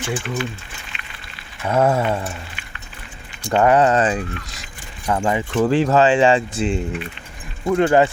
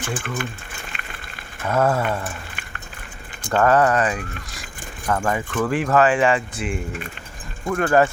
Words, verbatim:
দেখুন গাইস আমার খুবই ভয় লাগছে পুরো রাস্তা